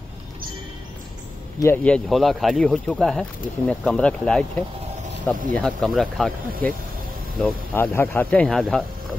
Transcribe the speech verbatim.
ये ये झोला खाली हो चुका है, इसमें कमरा खिलाए थे, तब यहाँ कमरा खा खा के लोग आधा खाते हैं आधा